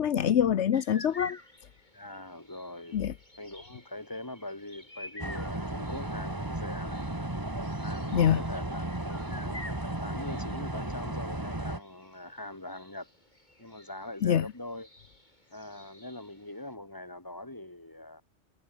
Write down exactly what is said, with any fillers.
nó nhảy vô để nó sản xuất lắm. À, rồi. Dạ. Anh cũng thấy thế mà bởi vì bởi vì nước hàng rẻ. Dạ. tám mươi chín mươi phần trăm so với hàng Hàn và hàng Nhật, nhưng mà giá lại rẻ gấp đôi. À, nên là mình nghĩ là một ngày nào đó thì